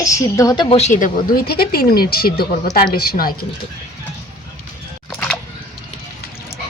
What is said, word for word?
সিদ্ধ হতে বসিয়ে দেবো। দুই থেকে তিন মিনিট সিদ্ধ করব, তার বেশি নয় কিন্তু।